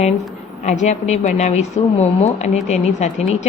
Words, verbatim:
friends, આજે આપણે બનાવીશું મોમો અને તેની સાથેની